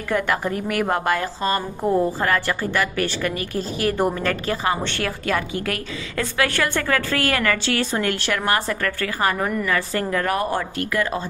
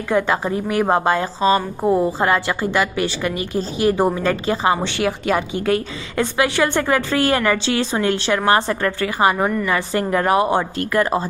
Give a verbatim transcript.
एक तकरीब में बाबाए क़ौम को खराज अक़ीदत पेश करने के लिए दो मिनट की खामोशी अख्तियार की गई। Special secretary energy Sunil Sharma, secretary कानून नरसिंह राव और दीगर